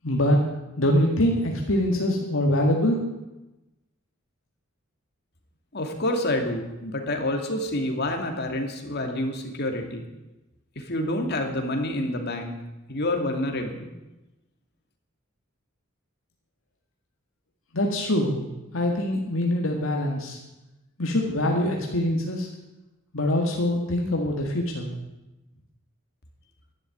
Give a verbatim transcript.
But don't you think experiences are valuable? Of course I do, but I also see why my parents value security. If you don't have the money in the bank, you are vulnerable. That's true. I think we need a balance. We should value experiences but also think about the future.